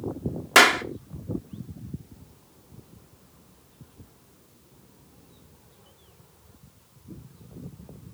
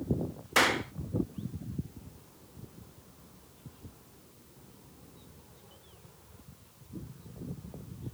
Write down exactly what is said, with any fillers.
(no speech)